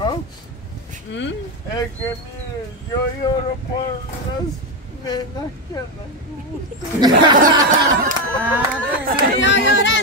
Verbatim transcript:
¿no? ¿Mm? Es que mire, yo lloro por las nenas que andan con usted.